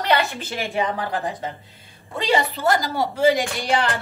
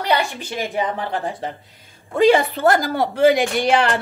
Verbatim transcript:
Yaşı pişireceğim arkadaşlar. Buraya soğanımı böylece yağını